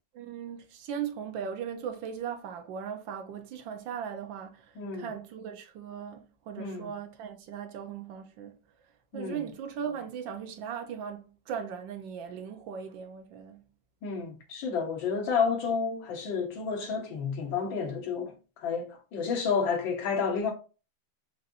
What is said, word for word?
嗯，先从北欧这边坐飞机到法国，然后法国机场下来的话，嗯看租个车，或者嗯说看其他交通方式。或者说你嗯租车的话，你自己想去其他地方转转，那你也灵活一点，我觉得。嗯，是的，我觉得在欧洲还是租个车挺挺方便的，就还有些时候还可以开到另外。